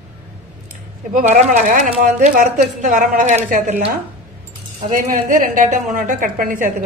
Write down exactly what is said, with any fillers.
இப்போ வரமிளகாய் நம்ம வந்து வறுத்து வச்சிருந்த வரமிளகாயில சேர்த்துடலாம். அதையுமே வந்து ரெண்டாட்டம் மூணாட்டம் கட் பண்ணி சேர்த்துக்கலாம்.